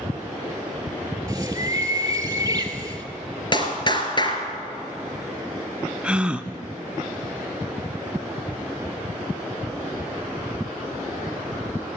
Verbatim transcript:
(no speech)